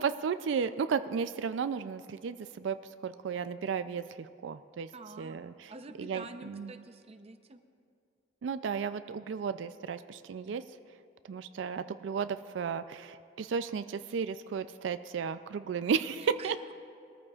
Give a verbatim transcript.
По сути, ну как, мне всё равно нужно следить за собой, поскольку я набираю вес легко. То есть, А, э, а за я, питанием, м кстати, следите? Ну да, я вот углеводы стараюсь почти не есть, потому что от углеводов, э, песочные часы рискуют стать, э, круглыми.